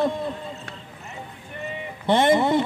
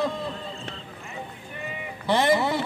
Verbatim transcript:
How